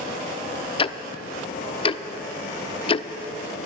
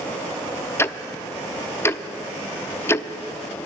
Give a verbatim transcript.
(no speech)